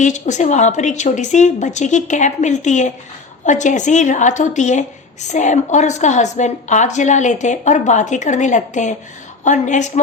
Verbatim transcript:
बीच उसे वहाँ पर एक छोटी सी बच्चे की कैप मिलती है और जैसे ही रात होती है सैम और उसका हस्बैंड आग जला लेते हैं और बातें करने लगते हैं और नेक्स्ट